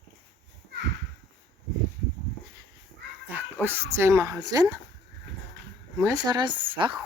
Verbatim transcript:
Так, ось цей магазин ми зараз заходимо.